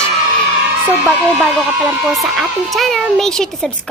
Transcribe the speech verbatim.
So, bago-bago ka pa lang po sa ating channel, make sure to subscribe.